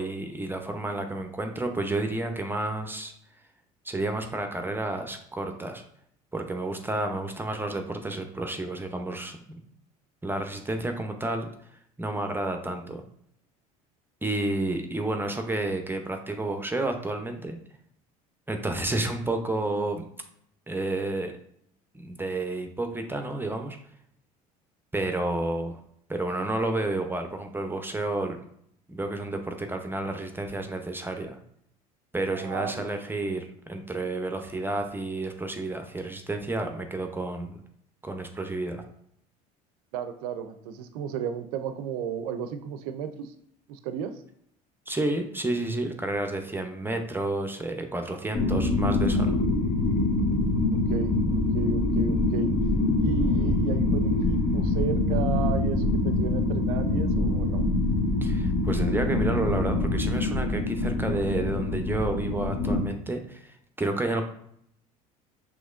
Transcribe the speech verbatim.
y, y la forma en la que me encuentro, pues yo diría que más sería más para carreras cortas, porque me gusta, me gustan más los deportes explosivos, digamos. La resistencia como tal no me agrada tanto. Y, y bueno, eso que, que practico boxeo actualmente, entonces es un poco eh, de hipócrita, ¿no? Digamos, pero, pero bueno, no lo veo igual. Por ejemplo, el boxeo veo que es un deporte que al final la resistencia es necesaria, pero si me das a elegir entre velocidad y explosividad y resistencia, me quedo con, con explosividad. Claro, claro. Entonces, ¿cómo sería un tema como algo así como cien metros? ¿Buscarías? Sí, sí, sí, sí, carreras de cien metros, eh, cuatrocientos, más de eso, ¿no? Ok, ok, ok, ok. ¿Y, y hay un buen equipo cerca y eso que te ayuden a entrenar y eso o no? Pues tendría que mirarlo, la verdad, porque sí me suena que aquí cerca de, de donde yo vivo actualmente, creo que hay algo